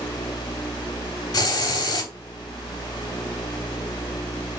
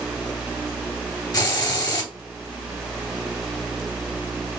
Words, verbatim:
(no speech)